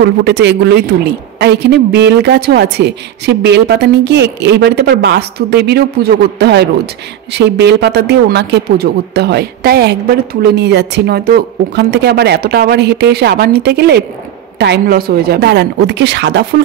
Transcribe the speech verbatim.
ফুল ফুটেছে এগুলোই তুলি। আর এখানে বেল গাছও আছে, সেই বেল পাতা নিয়ে গিয়ে এই বাড়িতে আবার বাস্তু দেবীরও পুজো করতে হয় রোজ, সেই বেল পাতা দিয়ে ওনাকে পুজো করতে হয়, তাই একবারে তুলে নিয়ে যাচ্ছি, নয়তো ওখান থেকে আবার এতটা আবার হেঁটে এসে আবার নিতে গেলে টাইম লস হয়ে যাবে। দাঁড়ান, ওদিকে সাদা ফুল